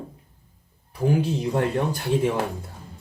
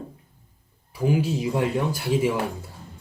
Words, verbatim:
동기유발령 자기대화입니다.